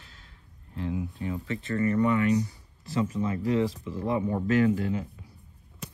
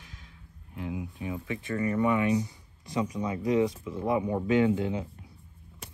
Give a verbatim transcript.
And, you know, picture in your mind something like this, but a lot more bend in it.